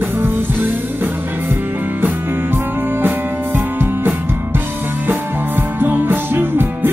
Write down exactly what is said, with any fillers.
(no speech)